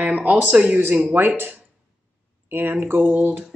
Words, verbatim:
I am also using white and gold